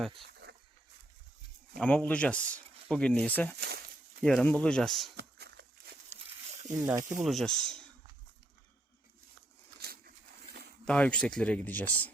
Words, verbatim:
Evet. Ama bulacağız. Bugün değilse yarın bulacağız. İlla ki bulacağız. Daha yükseklere gideceğiz.